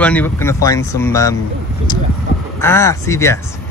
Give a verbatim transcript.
We're only going to find some, um, ah, C V S.